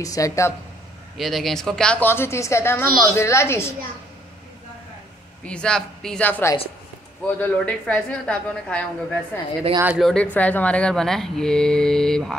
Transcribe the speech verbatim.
Setup ये देखें, इसको क्या कौन सी चीज़ कहते हैं ma'am? Mozzarella cheese, pizza pizza fries, वो जो लोडेड फ्राइज है तो आप लोगों ने खाए होंगे वैसे हैं। ये देखें आज लोडेड फ्राइज हमारे घर बना है। ये